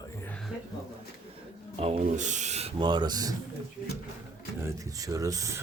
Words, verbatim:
Avanos mağarası. Evet, geçiyoruz.